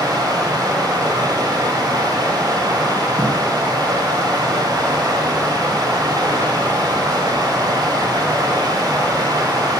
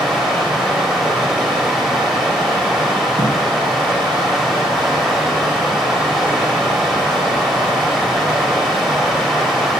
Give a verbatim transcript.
(no speech)